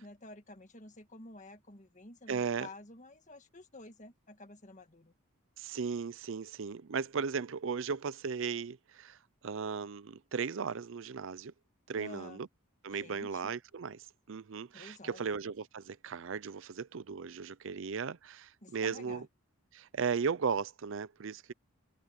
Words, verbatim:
né, teoricamente, eu não sei como é a convivência no seu É. caso, mas eu acho que os dois, né, acaba sendo maduro. Sim, sim, sim. Mas, por exemplo, hoje eu passei, hã, três horas no ginásio, Hã. treinando, tomei banho lá Gente, e tudo mais. Uhum. três Que eu falei: horas. "Hoje eu vou fazer cardio, vou fazer tudo hoje, hoje eu queria mesmo". Descarregar. É, e eu gosto, né, por isso que